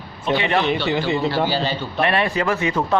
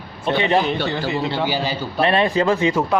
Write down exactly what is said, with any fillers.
โอเคเดี๋ยวเสียภาษีถูกต้องไหนๆเสียภาษีถูกต้อง